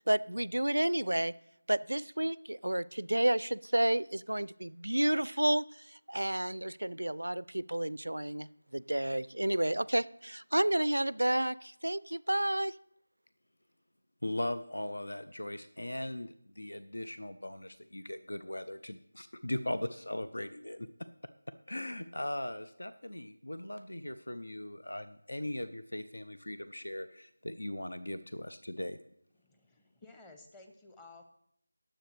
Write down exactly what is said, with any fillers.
but we do it anyway. But this week, or today I should say, is going to be beautiful, and there's going to be a lot of people enjoying the day. Anyway, okay, I'm going to hand it back. Thank you, bye. Love all of that, Joyce, and the additional bonus that you get good weather to do all the celebrating in. uh, Stephanie, would love to hear from you on any of your Faith, Family, Freedom share that you want to give to us today. Yes, thank you all